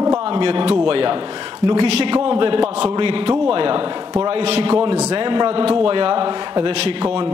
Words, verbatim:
pamjet tuaja, nuk i shikon dhe pasurit tuaja, por ai shikon zemrat tuaja dhe shikon